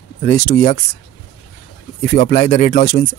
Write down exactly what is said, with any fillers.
raised to x. If you apply the rate law, students,